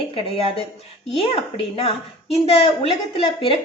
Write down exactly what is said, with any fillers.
கிடையாது. ஏன் அப்படின்னா இந்த உலகத்துல பிறக்க